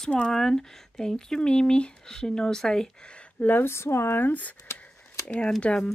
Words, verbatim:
swan. Thank you, Mimi. She knows I love swans. And um,